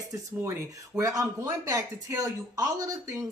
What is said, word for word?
this morning, where I'm going back to tell you all of the things